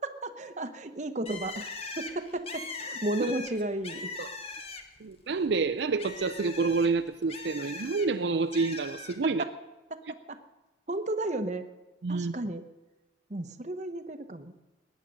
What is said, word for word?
あ、いい言葉。物持ちがいい。なんで、なんでこっちはすぐボロボロになってすぐ捨てるのに、なんで物持ちいいんだろう、すごいな。本当だよね。うん。確かに。うん、それは言えてるかも。